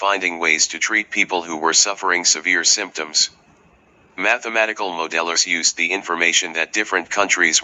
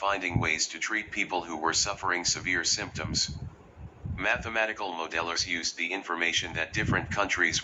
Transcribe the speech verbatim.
finding ways to treat people who were suffering severe symptoms. Mathematical modelers used the information that different countries